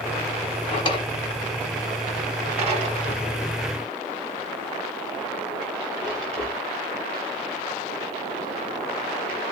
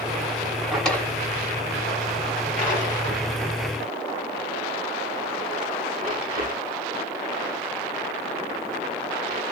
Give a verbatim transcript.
(no speech)